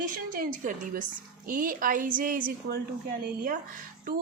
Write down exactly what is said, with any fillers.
Condition change कर दी बस। ए आई जे is equal to क्या ले लिया, टू